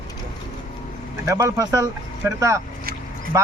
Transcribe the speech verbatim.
double फसल फिरता